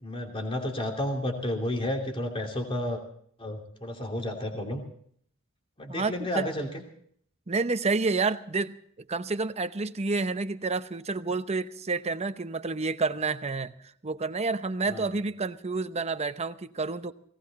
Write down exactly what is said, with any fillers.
मैं बनना तो चाहता हूँ, बट वही है कि थोड़ा पैसों का अ, थोड़ा सा हो जाता है प्रॉब्लम। बट देख हाँ तो लेंगे आगे क- चल के। नहीं नहीं, सही है यार, देख, कम से कम एटलीस्ट ये है ना कि तेरा फ्यूचर गोल तो एक सेट है ना, कि मतलब ये करना है, वो करना है यार। हम मैं तो हाँ अभी भी हाँ। कंफ्यूज बना बैठा हूँ कि करूँ तो